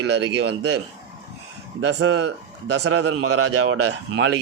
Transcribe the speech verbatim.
அருகே வந்து தச தசரதன் மகாராஜாவோட மாளிகை